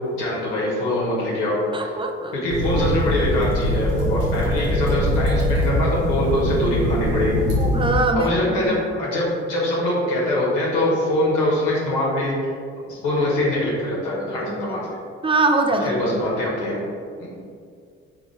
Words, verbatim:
जान तो भाई फ़ोन मत लेके आओ। क्योंकि फ़ोन सच में बड़ी बेकार चीज़ है और फैमिली के साथ अगर टाइम स्पेंड करना है तो फ़ोन को उससे दूरी बनानी पड़ेगी। हाँ, और मुझे लगता है बिल्कुल। जब जब जब सब लोग गैदर होते हैं तो फ़ोन का उस समय इस्तेमाल भी फ़ोन वैसे ही नेगलेक्ट हो जाता है हर जगह से। हाँ, हो जाता फिर है। बस बातें होती हैं। हुँ।